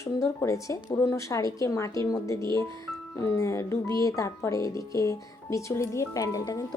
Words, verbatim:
সুন্দর করেছে। পুরনো শাড়িকে মাটির মধ্যে দিয়ে ডুবিয়ে তারপরে এদিকে বিচুলি দিয়ে প্যান্ডেলটা কিন্তু